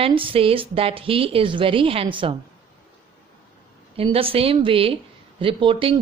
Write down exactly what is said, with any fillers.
friend says that he is very handsome. In the same way, reporting